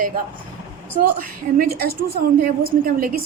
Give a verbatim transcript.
जाएगा। सो M H S to sound है वो इसमें क्या मिलेगी